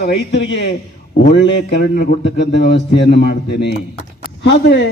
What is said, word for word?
ರೈತರಿಗೆ ಒಳ್ಳೆ ಕರೆಂಟ್ ಕೊಡ್ತಕ್ಕಂಥ ವ್ಯವಸ್ಥೆಯನ್ನು ಮಾಡ್ತೇನೆ. ಆದರೆ